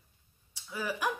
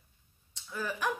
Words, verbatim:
Euh, un